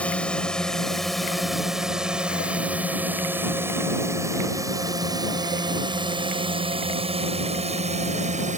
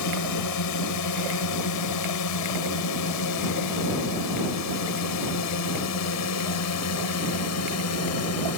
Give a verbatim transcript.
(no speech)